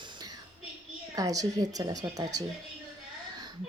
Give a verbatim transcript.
काळजी घेत चला स्वतःची.